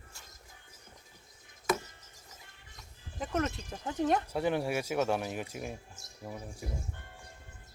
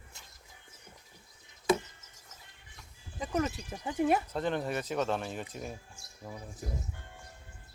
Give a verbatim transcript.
내 걸로 찍자. 사진이야? 사진은 자기가 찍어. 나는 이거 찍으니까. 영상 찍어.